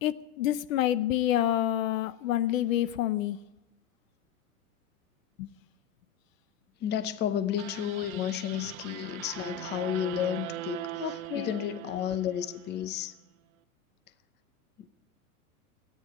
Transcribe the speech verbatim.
It this might be a only way for me. That's probably true. Immersion is key. It's like how you learn to cook. You can Okay. read all the recipes.